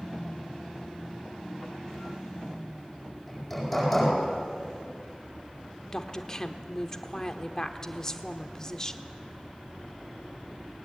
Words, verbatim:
Doctor Kemp moved quietly back to his former position.